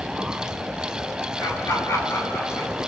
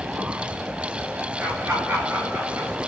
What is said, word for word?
(no speech)